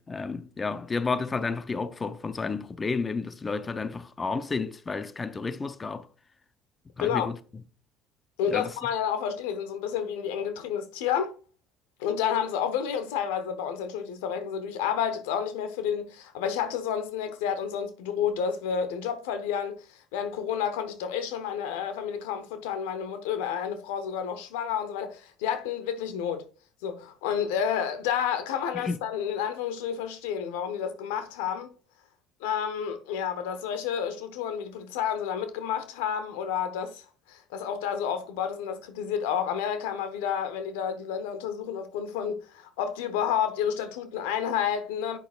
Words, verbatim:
Ähm, ja, der war das halt einfach die Opfer von so einem Problem, eben, dass die Leute halt einfach arm sind, weil es keinen Tourismus gab. Kann ich mir gut. Genau. Und Ja, das kann das, man ja auch verstehen. Die sind so ein bisschen wie ein eng getriebenes Tier. Und dann haben sie auch wirklich uns teilweise bei uns entschuldigt, dieses Verbrechen so durch Arbeit, jetzt auch nicht mehr für den, aber ich hatte sonst nichts, der hat uns sonst bedroht, dass wir den Job verlieren. Während Corona konnte ich doch eh schon meine äh, Familie kaum füttern, meine Mutter, äh, meine Frau sogar noch schwanger und so weiter. Die hatten wirklich Not. So. Und äh, da kann man das dann in Anführungsstrichen verstehen, warum die das gemacht haben. Ähm, ja, aber dass solche Strukturen wie die Polizei und so da mitgemacht haben oder dass das auch da so aufgebaut ist und das kritisiert auch Amerika immer wieder, wenn die da die Länder untersuchen aufgrund von, ob die überhaupt ihre Statuten einhalten, ne?